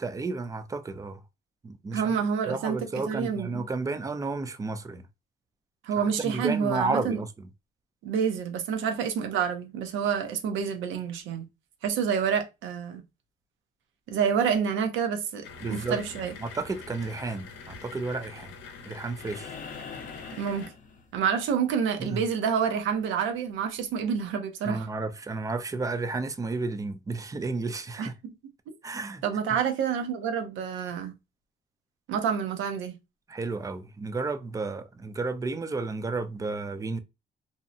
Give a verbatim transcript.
تقريبا اعتقد اه مش هما عارف هما بصراحة، بس الاوثنتيك هو كان يعني ايطاليان. هو كان باين قوي ان هو مش في مصر يعني. هو مش حتى مش باين ريحان، ان هو هو عربي عامة اصلا. بيزل، بس انا مش عارفة اسمه ايه بالعربي، بس هو اسمه بيزل بالانجلش يعني. تحسه زي ورق آه زي ورق النعناع كده، بس مختلف بالظبط، شوية. اعتقد كان ريحان، اعتقد ورق ريحان، ريحان فريش. ممكن. انا معرفش، هو ممكن مم. البيزل ده هو الريحان بالعربي، ما اعرفش اسمه ايه بالعربي انا ما بصراحة. اعرفش انا ما اعرفش بقى الريحان اسمه ايه بالإنج- بالانجلش. طب ما تعالى كده نروح نجرب آه، مطعم من المطاعم دي. حلو قوي، نجرب نجرب بريموز ولا نجرب آه، فين؟